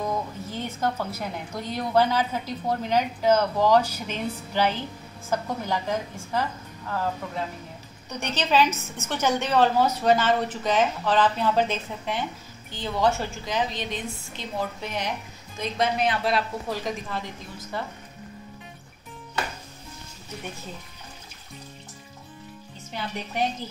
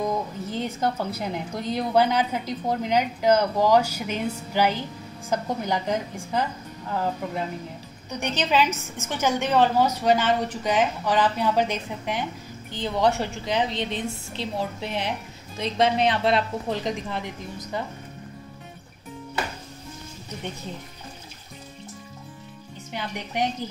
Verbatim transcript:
तो ये इसका फंक्शन है। तो ये one hour thirty four minute wash rinse dry सबको मिलाकर इसका प्रोग्रामिंग है। तो देखिए फ्रेंड्स, इसको चलते हुए ऑलमोस्ट वन आवर हो चुका है और आप यहाँ पर देख सकते हैं कि ये वॉश हो चुका है। ये रिंस की मोड पे है। तो एक बार मैं यहाँ पर आपको खोलकर दिखा देती हूँ इसका। तो देखिए, इसमें आप देख रहे हैं कि